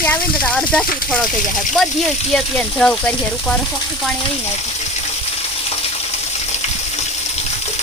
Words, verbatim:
આવે ને તો અડધા થી થોડો થઈ જાય બધી પીએ પીએ ધ્રવ કરીએ રૂપારો ચોખ્ખું પાણી હોય ને